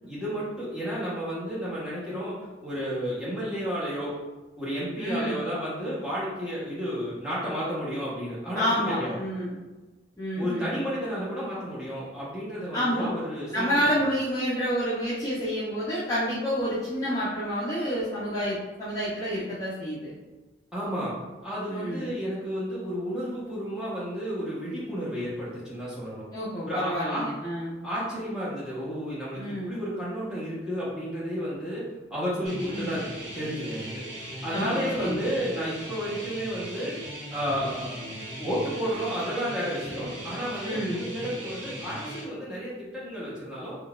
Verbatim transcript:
இது மட்டும் ஏன்னா நம்ம வந்து நம்ம நினைக்கிறோம், ஒரு எம்.எல்.ஏ.வாலயோ, ஒரு எம்.பி.யாலயோ ம். தான் வந்து வாழ்க்கைய இது நாட்ட மாத்த முடியும் அப்படின்னு. ஆனா அப்படி ஆமா. கிடையாது. ம். ஒரு ம். தனி மனிதனால கூட மாத்த முடியும். அப்படின்றத வந்து ஆமா. அவரு நம்மளால செஞ்சு முடியுமேன்ற ஒரு முயற்சிய செய்யும்போது, கண்டிப்பா ஒரு சின்ன மாற்றமாவது சமுதாய சமுதாயத்துல இருக்கத்தான் செய்யுது. ஆமா. அது வந்து ம். எனக்கு வந்து ஒரு உணர்வு பூர்வமா வந்து ஒரு விழிப்புணர்வை ஏற்படுத்துச்சுன்னு தான் சொல்லணும். ஓஹோ! ஒரு ஆ ஆ பரவாயில்லைங்க. ஆ. ஆச்சரியமா இருந்தது. ஓ! நம்மளுக்கு இப்படி ம். ஒரு கண்ணோட்டம் இருக்கு அப்படின்றதே வந்து அவர் சொல்லிக் குடுத்து தான் தெரிஞ்சது எனக்கு. அதனாலயே ஓஹோ! வந்து நான் இப்ப வரைக்குமே வந்து ஆ ஓட்டு போடுறோம் அதெல்லாம் வேற விஷயம். ஆனா வந்து ம். முடிஞ்ச அளவுக்கு வந்து அரசு வந்து நெறைய திட்டங்கள் வச்சிருந்தாலும்